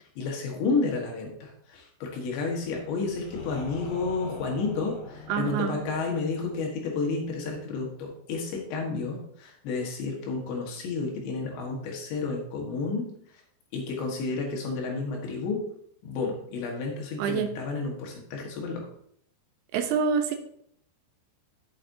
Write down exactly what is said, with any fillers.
Y la segunda era la venta, porque llegaba y decía: "Oye, ¿sabes que tu amigo Juanito me mandó para Ajá. acá y me dijo que a ti te podría interesar este producto?". Ese cambio de decir que un conocido y que tienen a un tercero en común y que considera que son de la misma tribu, bum, y las ventas se Oye incrementaban en un porcentaje superloco. Eso sí.